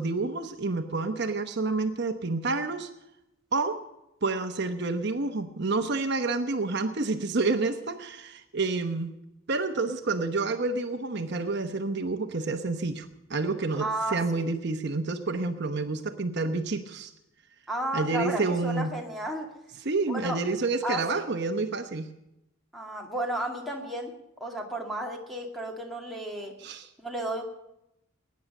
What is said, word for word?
dibujos y me puedo encargar solamente de pintarlos, o puedo hacer yo el dibujo. No soy una gran dibujante, si te soy honesta, eh, pero entonces cuando yo hago el dibujo me encargo de hacer un dibujo que sea sencillo, algo que no ah, sea sí. muy difícil. Entonces, por ejemplo, me gusta pintar bichitos. Ah, ayer la hice un... suena genial. Sí, bueno, ayer hice un escarabajo y es muy fácil. Ah, bueno, a mí también, o sea, por más de que creo que no le, no le doy